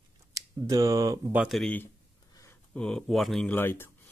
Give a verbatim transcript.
the battery uh, warning light.